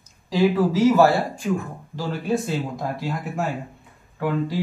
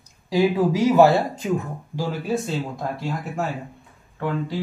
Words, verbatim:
A to be via Q हो, दोनों के लिए सेम होता है। तो यहाँ कितना आएगा ट्वेंटी